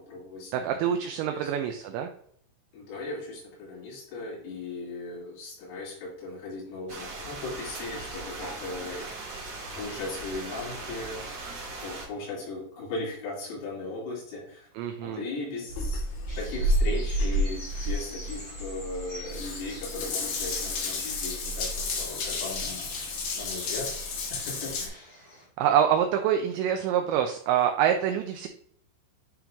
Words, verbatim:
попробовать Так, а ты учишься на что-то. программиста, да? Да, я учусь на программиста и стараюсь как-то находить новые знакомства в этой сфере, чтобы как-то повышать свои навыки, пов повышать свою квалификацию в данной области. Вот, Мгм. и без таких встреч и без таких, э, людей, которые могут тебя чему-то научить, здесь не так просто, как по мне, на мой взгляд. А а а вот такой интересный вопрос. А, а это люди все